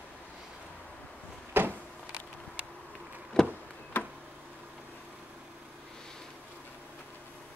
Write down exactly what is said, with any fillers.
(no speech)